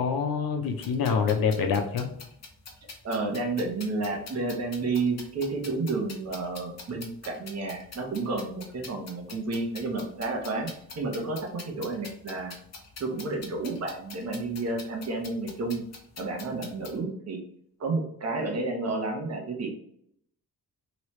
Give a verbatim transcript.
Có vị trí nào đẹp đẹp để đạp chưa? Ờ, đang định là đang đi cái cái tuyến đường uh, bên cạnh nhà, nó cũng gần một cái phần công viên, nói chung là khá là thoáng. Nhưng mà tôi có thắc mắc cái chỗ này này là tôi cũng có định rủ bạn để mà đi uh, tham gia môn nhảy chung, và bạn đó là bạn nữ thì có một cái bạn ấy đang lo lắng là cái việc